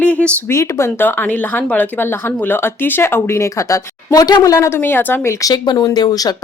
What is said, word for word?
ही sweet बनतं आणि लहान बाळ किंवा लहान मुलं अतिशय आवडीने खातात. मोठ्या मुलांना तुम्ही याचा मिल्कशेक बनवून देऊ शकता.